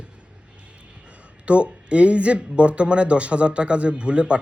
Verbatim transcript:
তো এই যে বর্তমানে দশ হাজার টাকা যে ভুলে